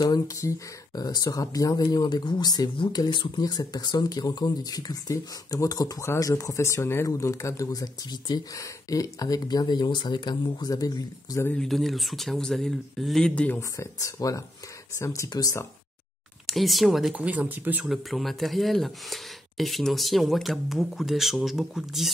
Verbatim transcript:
personne qui euh, sera bienveillant avec vous, c'est vous qui allez soutenir cette personne qui rencontre des difficultés dans votre entourage professionnel ou dans le cadre de vos activités, et avec bienveillance, avec amour, vous allez lui, vous allez lui donner le soutien, vous allez l'aider en fait. Voilà, c'est un petit peu ça. Et ici, on va découvrir un petit peu sur le plan matériel et financier. On voit qu'il y a beaucoup d'échanges, beaucoup de discussions.